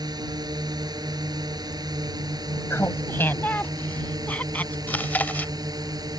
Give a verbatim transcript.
Cold hand, Dad.